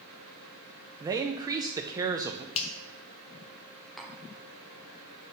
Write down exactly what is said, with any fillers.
They increase the cares of